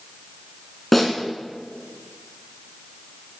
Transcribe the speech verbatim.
(no speech)